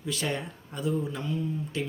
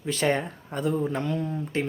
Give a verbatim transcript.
ವಿಷಯ. ಅದು ನಮ್ಮ ಟೀಮ್